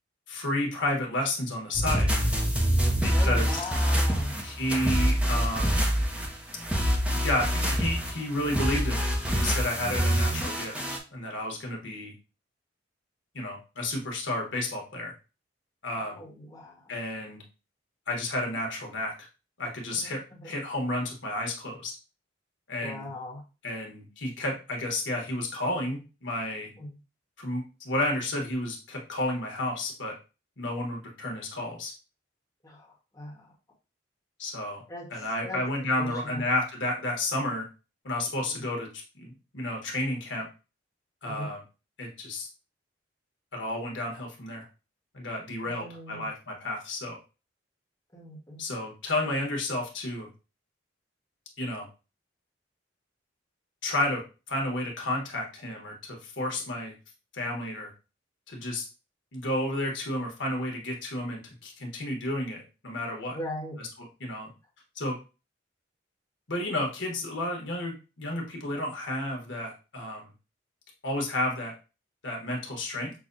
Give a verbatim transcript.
free private lessons on the side because he, um, yeah, he, he really believed in it. He said I had a natural gift and that I was going to be, you know, a superstar baseball player. Um, Oh, wow. and I just had a natural knack. I could just hit hit home runs with my eyes closed. And Wow. and he kept, I guess, yeah, he was calling my, Mm. from what I understood, he was kept calling my house, but no one would return his calls. Oh, wow. So, and That's I I that's went down the, and then unfortunate. after that that summer when I was supposed to go to tr- you know training camp, Mhm. uh, it just it all went downhill from there. I got derailed my Mm, life, my path. So mhm. so telling my younger self to, you know, try to find a way to contact him or to force my family or to just go over there to him or find a way to get to him and to c- continue doing it no matter what. Right. That's what, you know. So, but you know, kids, a lot of younger younger people, they don't have that, um, always have that that mental strength